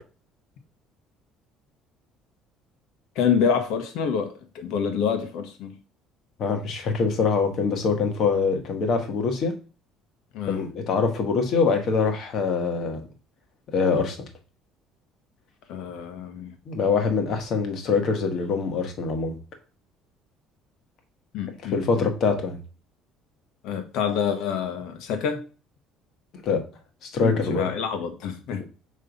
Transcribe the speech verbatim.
كان بيلعب في ارسنال و- ولا دلوقتي في ارسنال؟ أنا مش فاكر بصراحة هو فين، بس هو كان في كان بيلعب في بوروسيا. اه. كان اتعرف في بوروسيا وبعد كده راح آه، آه، أرسنال. آم، بقى واحد من أحسن السترايكرز اللي جم أرسنال عموما م- في م- الفترة م. بتاعته يعني. آه، بتاع ده، آه، ساكا. لا، سترايكر مش بقى، برضه. ايه العبط ده؟